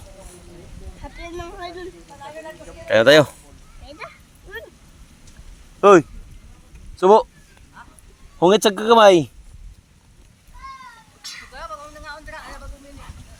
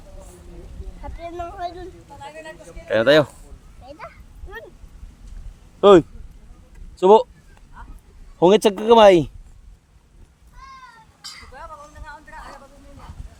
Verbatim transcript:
Kaya tayo. Uy. Subo. Hungit sa kagamay.